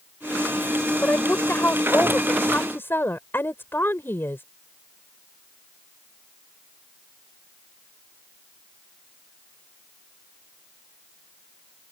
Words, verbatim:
But I took the house over from top to cellar, and it's gone, he is.